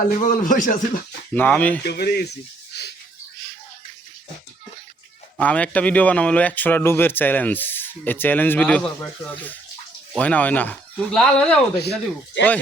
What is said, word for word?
আলির বগল বসে আছিল না আমি ডুবে গেছি আমি একটা ভিডিও বানাবো একশোটা ডুবের চ্যালেঞ্জ এই চ্যালেঞ্জ ভিডিও হয় না হয় না তুই লাল হয়ে যাও দেখি না দিব